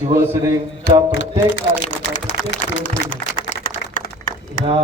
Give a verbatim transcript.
शिवसेनेच्या प्रत्येक कार्यकर्ता प्रत्येक शिवसैनिक ह्या